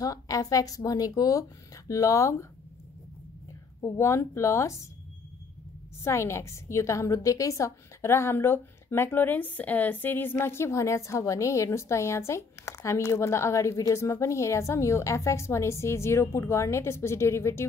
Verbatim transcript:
FX भनेको लग one plus sine x यो त हाम्रो दिएकै छ र हाम्रो मैक्लोरेन्स सिरिजमा के भनेको छ भने हेर्नुस् त यहाँ चाहिँ हामी यो भन्दा अगाडि भिडियोजमा पनि हेरेका छौं यो एफएक्स भनेसी जीरो पुट गर्ने त्यसपछि डेरिभेटिभ